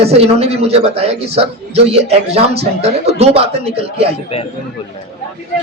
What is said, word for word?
ऐसे इन्होंने भी मुझे बताया कि सर जो ये एग्जाम सेंटर है तो दो बातें निकल के आई।